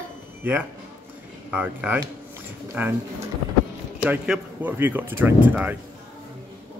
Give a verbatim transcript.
Yeah? Okay. And Jacob, what have you got to drink today?